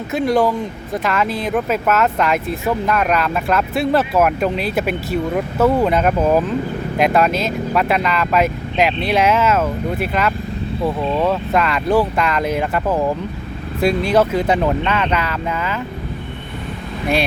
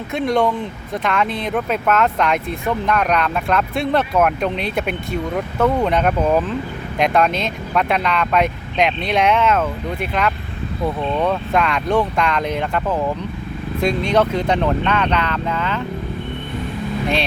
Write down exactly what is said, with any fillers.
ขึ้นลงสถานีรถไฟฟ้าสายสีส้มนารามนะครับซึ่งเมื่อก่อนตรงนี้จะเป็นคิวรถตู้นะครับผมแต่ตอนนี้พัฒนาไปแบบนี้แล้วดูสิครับโอ้โหสะอาดโล่งตาเลยแล้วครับผมซึ่งนี่ก็คือถนนนารามนะนี่